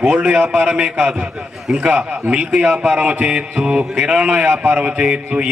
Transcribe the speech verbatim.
Gold వ్యాపారమే కాదు, ఇంకా మిల్క్ వ్యాపారం చేయొచ్చు, కిరాణా వ్యాపారం చేయొచ్చు.